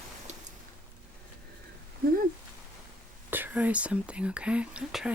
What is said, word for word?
I'm gonna try something, okay? I'm gonna try